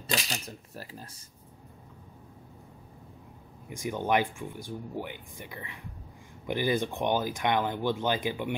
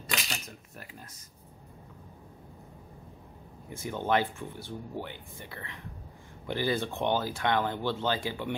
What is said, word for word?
difference in thickness. You can see the Life Proof is way thicker, but it is a quality tile and I would like it, but